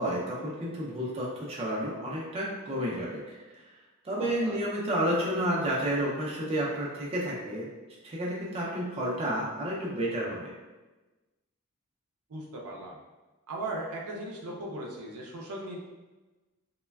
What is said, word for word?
হয় তখন কিন্তু ভুল তথ্য ছড়ানো অনেকটা কমে যাবে। তবে আচ্ছা। নিয়মিত আলোচনা আর যাচাইয়ের অভ্যাস যদি আপনার থেকে থাকে, সেখানে কিন্তু আপনি ফলটা আরেকটু বেটার হবে। বুঝতে পারলাম। আবার একটা জিনিস লক্ষ্য করেছি যে সোশ্যাল মিডিয়া